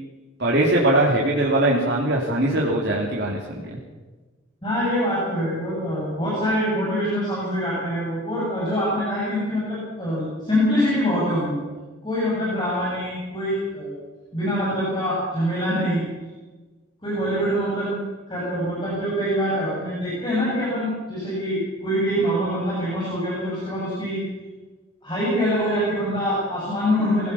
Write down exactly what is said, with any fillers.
बड़े से बड़ा हेवी दिल वाला इंसान भी आसानी से रो जाए उनकी गाने सुन के। हाँ ये बात तो है, बहुत सारे मोटिवेशनल सॉन्ग्स भी आते हैं वो, और जो आपने कहा कि उनकी मतलब सिंप्लिसिटी बहुत है उनमें, कोई मतलब ड्रामा नहीं, कोई बिना मतलब का झमेला नहीं, कोई बॉलीवुड में मतलब कर, मतलब जो कई बार अपने देखते हैं ना कि अपन जैसे कि कोई भी एक नॉर्मल बंदा फेमस हो गया तो फिर उसके बाद उसकी हाइप ही अलग हो जाती है, बंदा आसमान में उड़ने लगता है।